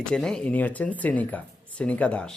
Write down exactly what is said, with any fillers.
কিচেনে ইনি হচ্ছেন শ্রেণিকা শ্রেণিকা দাস।